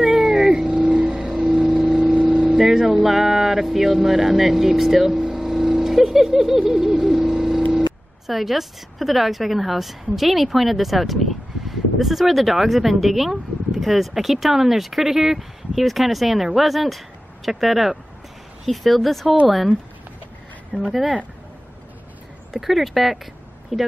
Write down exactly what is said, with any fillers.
there. There's a lot of field mud on that Jeep still. So I just put the dogs back in the house, and Jamie pointed this out to me. This is where the dogs have been digging, because I keep telling him there's a critter here. He was kind of saying there wasn't. Check that out. He filled this hole in, and look at that. The critter's back. He dug